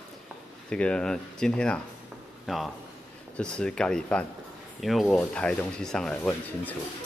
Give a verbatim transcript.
这个今天啊，啊，就吃咖喱饭，因为我抬东西上来，我很清楚。